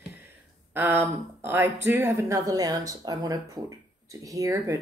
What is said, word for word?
Um, I do have another lounge I want to put here, but